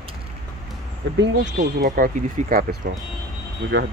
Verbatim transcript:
É bem gostoso o local aqui de ficar, pessoal. No jardim.